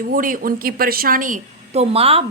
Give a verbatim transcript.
बूढ़ी उनकी परेशानी तो माँ